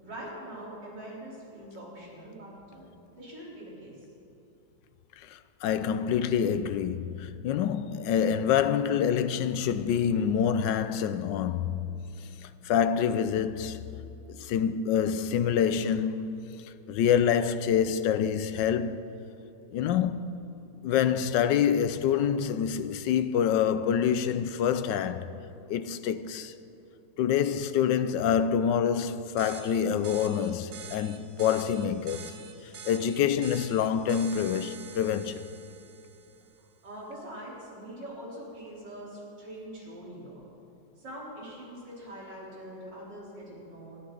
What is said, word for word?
Right now, awareness feels optional, but uh, this shouldn't be the case. I completely agree. You know, e- environmental elections should be more hands on. Factory visits, sim- uh, simulation, real life case studies help. You know, when study uh, students s- see po- uh, pollution firsthand, it sticks. Today's students are tomorrow's factory owners and policymakers. Education is long-term prevention. prevention. Uh, besides, media also plays a strange role here. Some issues get highlighted, others get ignored.